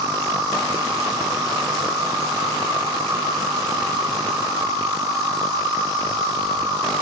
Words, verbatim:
(no speech)